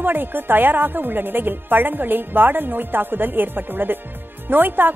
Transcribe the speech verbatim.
அறுவடைக்கு தயாராக உள்ள நிலையில் பழங்களில் வாடல் நோய் தாக்குதல் ஏற்பட்டுள்ளது. நோய்